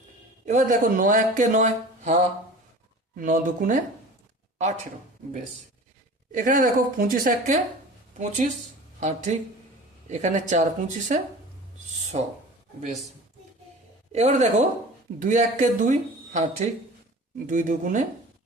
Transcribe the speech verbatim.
এবার দেখো ন এককে নয়, হ্যাঁ ন দুগুণে আঠেরো, বেশ। এখানে দেখো পঁচিশ এককে পঁচিশ, হ্যাঁ ঠিক। এখানে চার পঁচিশে শ, বেশ। এবার দেখো দুই এককে দুই, হ্যাঁ ঠিক। দুই দুগুণে